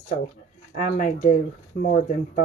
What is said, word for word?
So I may do more than five.